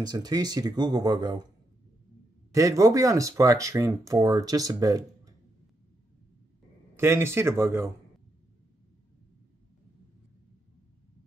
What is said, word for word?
until you see the Google logo. Okay, it will be on the splash screen for just a bit. Okay, and you see the logo.